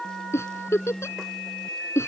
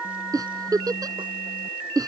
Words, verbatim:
(no speech)